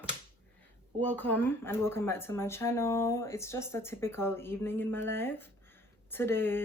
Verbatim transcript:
Welcome and welcome back to my channel. It's just a typical evening in my life today.